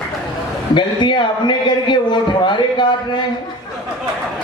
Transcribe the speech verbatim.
गलतियां आपने करके वोट हमारे काट रहे हैं।